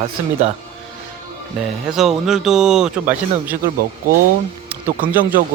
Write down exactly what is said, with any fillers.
같습니다. 네, 해서 오늘도 좀 맛있는 음식을 먹고 또 긍정적으로